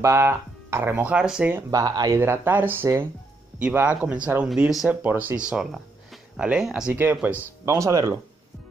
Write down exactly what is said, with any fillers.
va a remojarse, va a hidratarse y va a comenzar a hundirse por sí sola, ¿vale? Así que pues vamos a verlo.